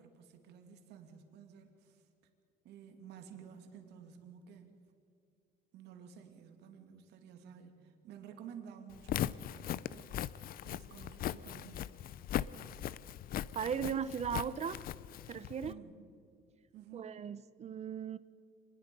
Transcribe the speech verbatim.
pues sé que las distancias pueden ser eh, masivas, entonces como que no lo sé, eso también me gustaría saber. Me han recomendado mucho para ir de una ciudad a otra, ¿se refiere? Uh-huh. Pues mmm,